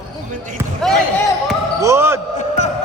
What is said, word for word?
Good!